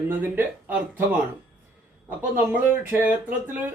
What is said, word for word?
എന്നതിൻ്റെ അർത്ഥമാണ്. അപ്പോൾ നമ്മൾ ക്ഷേത്രത്തിൽ